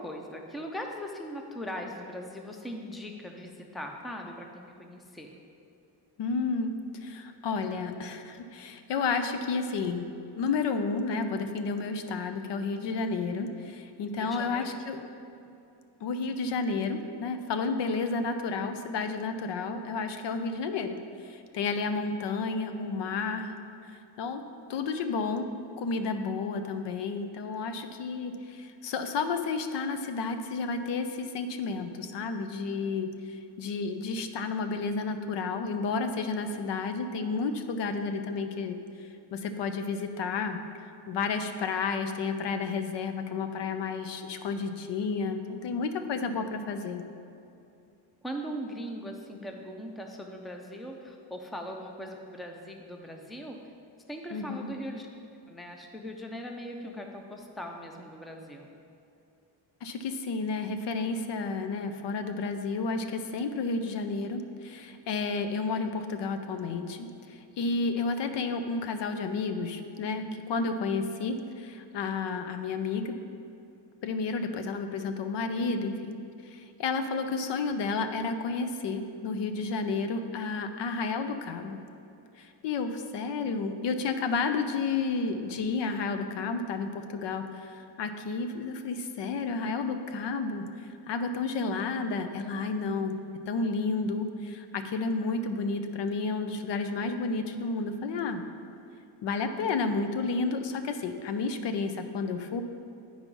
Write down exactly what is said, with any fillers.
Coisa, que lugares assim naturais do Brasil você indica visitar, sabe? Pra quem quer conhecer? Hum, olha, eu acho que assim, número um, né? Vou defender o meu estado, que é o Rio de Janeiro. Rio de Então, eu Janeiro. acho que o Rio de Janeiro, né? Falou em beleza natural, cidade natural, eu acho que é o Rio de Janeiro. Tem ali a montanha, o mar, então tudo de bom, comida boa também. Então, eu acho que só, só você estar na cidade você já vai ter esse sentimento, sabe? De, de, de estar numa beleza natural. Embora seja na cidade, tem muitos lugares ali também que você pode visitar. Várias praias, tem a Praia da Reserva, que é uma praia mais escondidinha. Então, tem muita coisa boa para fazer. Quando um gringo assim pergunta sobre o Brasil ou fala alguma coisa pro Brasil, do Brasil, sempre fala do Rio de Janeiro, né? Acho que o Rio de Janeiro é meio que um cartão postal mesmo do Brasil. Acho que sim, né? Referência, né, fora do Brasil, acho que é sempre o Rio de Janeiro. É, eu moro em Portugal atualmente e eu até tenho um casal de amigos, né? Que quando eu conheci a, a minha amiga, primeiro, depois ela me apresentou o marido, enfim. Ela falou que o sonho dela era conhecer no Rio de Janeiro a Arraial do Cabo. E eu, sério? E eu tinha acabado de, de ir a Arraial do Cabo, estava em Portugal aqui. Eu falei, sério, Arraial do Cabo? Água tão gelada? Ela, ai não, é tão lindo. Aquilo é muito bonito, para mim é um dos lugares mais bonitos do mundo. Eu falei, ah, vale a pena, muito lindo. Só que assim, a minha experiência quando eu fui,